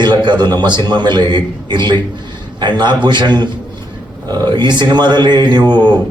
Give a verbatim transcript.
ತಿಲಕ್ ಅದು ನಮ್ಮ ಸಿನಿಮಾ ಮೇಲೆ ಇರಲಿ. ಆ್ಯಂಡ್ ನಾಗಭೂಷಣ್, ಈ ಸಿನಿಮಾದಲ್ಲಿ ನೀವು